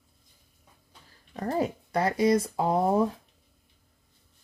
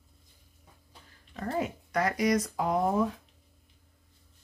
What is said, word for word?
All right, that is all